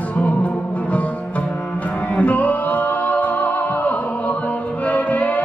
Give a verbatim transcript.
No volveré.